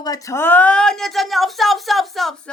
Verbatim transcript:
전혀 전혀 없어 없어 없어 없어.